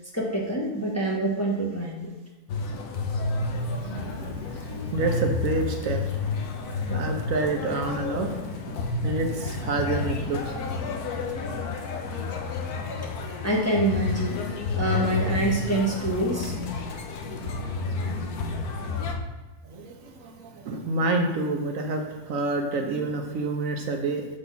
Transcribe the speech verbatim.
skeptical, but I am open to trying it. That's a brave step. I've tried it on and off, and it's harder than it looks. I can imagine. Uh, my hands tends to race. Mine too, but I have heard that even a few minutes a day